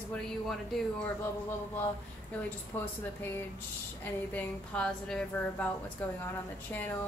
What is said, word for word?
what do you want to do, or blah blah blah blah blah. Really just post to the page anything positive or about what's going on on the channel.